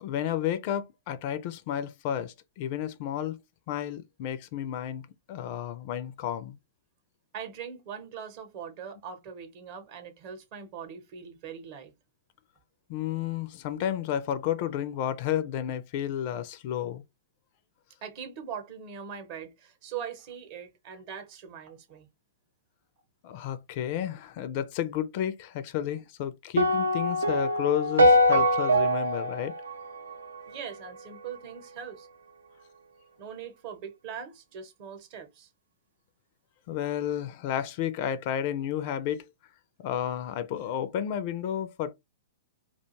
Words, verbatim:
When I wake up, I try to smile first. Even a small smile makes me mind uh, mind calm. I drink one glass of water after waking up and it helps my body feel very light. Hmm. Sometimes I forgot to drink water, then I feel uh, slow. I keep the bottle near my bed so I see it and that reminds me. Okay, that's a good trick actually. So keeping things uh, closest helps us remember, right? Yes, and simple things helps. No need for big plans, just small steps. Well, last week I tried a new habit. Uh, I po- opened my window for